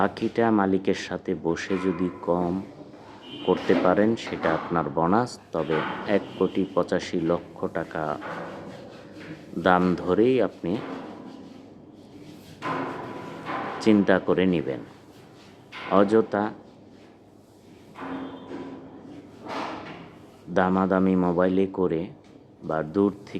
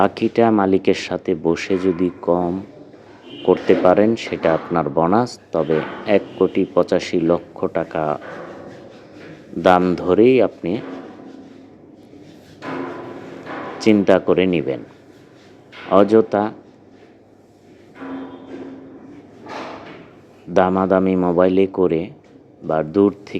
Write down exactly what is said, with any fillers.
বাকিটা মালিকের সাথে বসে যদি কম করতে পারেন সেটা আপনার বোনাস। তবে এক কোটি পঁচাশি লক্ষ টাকা দাম ধরেই আপনি চিন্তা করে নেবেন। অযথা দামাদামি মোবাইলে করে বা দূর থেকে